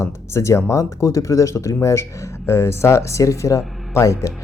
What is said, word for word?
За діамант, коли ти прийдеш, то отримаєш е, серфера Пайпер.